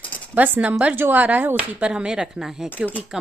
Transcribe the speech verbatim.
बस नंबर जो आ रहा है उसी पर हमें रखना है, क्योंकि